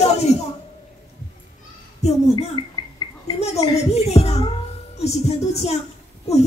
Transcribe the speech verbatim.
条门啊，你莫误会屁的啦，还是贪拄车。